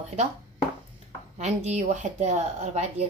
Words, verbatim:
وحده. عندي واحد أربعة ديال